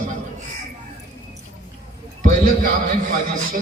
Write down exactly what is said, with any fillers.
पहिलं काम आहे पाणी